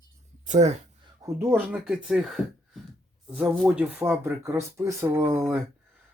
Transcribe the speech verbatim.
Це художники цих заводів, фабрик розписували